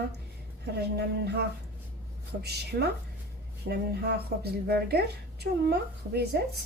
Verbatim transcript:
خرجنا منها خبز الشحمه، خرجنا منها خبز البرجر ثم خبيزات